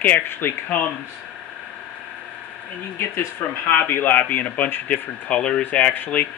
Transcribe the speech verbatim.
actually comes, and you can get this from Hobby Lobby in a bunch of different colors actually.